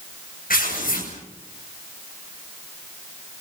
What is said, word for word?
(no speech)